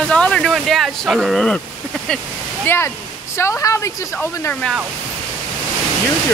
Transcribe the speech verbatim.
That's all they're doing, Dad. Show Dad, show how they just open their mouth. You do.